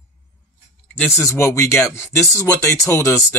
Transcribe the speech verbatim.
This is what we got. This is what they told us that